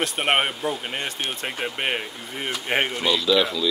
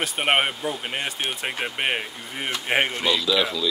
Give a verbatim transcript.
It's still out here broken, they still take that bag. You feel me? Most definitely.